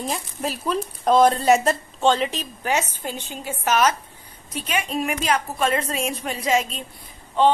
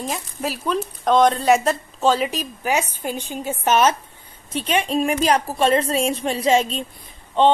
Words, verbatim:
है बिल्कुल, और लेदर क्वालिटी बेस्ट फिनिशिंग के साथ, ठीक है। इनमें भी आपको कलर्स रेंज मिल जाएगी।